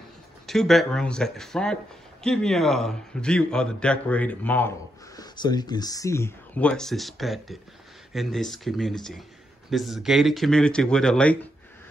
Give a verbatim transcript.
Two bedrooms at the front. Give me a view of the decorated model so you can see what's expected in this community. This is a gated community with a lake.